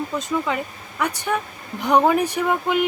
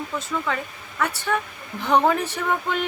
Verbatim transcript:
প্রশ্ন করে, আচ্ছা ভগবানের সেবা করলে